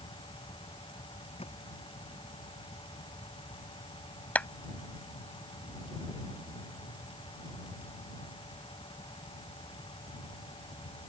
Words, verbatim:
(no speech)